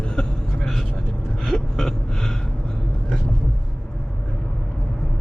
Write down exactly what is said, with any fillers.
카메라 켜셔야 됩니다.